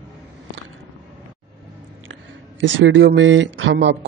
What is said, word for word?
इस वीडियो में हम आपको